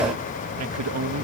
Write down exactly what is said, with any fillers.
I could only